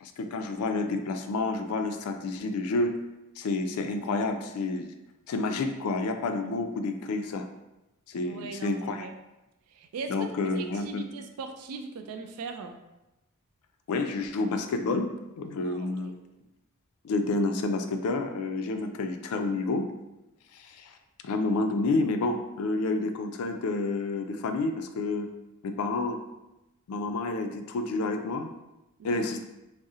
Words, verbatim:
Parce que quand je vois leur déplacement, je vois leur stratégie de jeu, c'est incroyable, c'est magique, quoi. Il n'y a pas de mots pour décrire ça. C'est Oui, c'est non, c'est incroyable. vrai. Et est-ce que Donc, tu as des euh, ouais. activités sportives que tu aimes faire? Oui, je joue au basketball. Euh, Ah, ok. J'étais un ancien basketteur, euh, j'ai même fait du très haut niveau à un moment donné, mais bon, euh, il y a eu des contraintes euh, de famille parce que mes parents, ma maman, elle a été trop dure avec moi. Elle D'accord. insistait